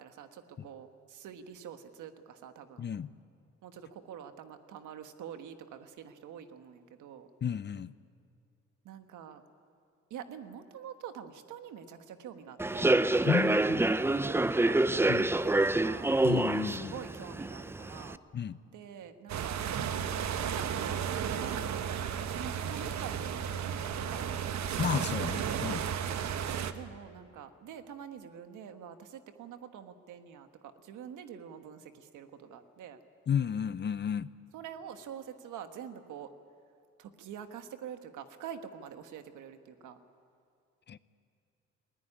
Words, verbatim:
たらさ、ちょっとこう推理小説とかさ、多分うん。もうちょっと心温またまるストーリーとかが好きな人多いと思うんやけど、うんうん。なんかいやでももともと多分人にめちゃくちゃ興味があって、Service update, ladies and gentlemen. It's currently good service operating on all lines. すごい興味があるから、うん。でなんかまあそうだね。でもなんかでたまに自分でうわ私ってこんなこと思ってんやとか自分で自分を分析してることがあって、うんうんうんうん。それを小説は全部こう解き明かしてくれるというか深いとこまで教えてくれるっていうか、え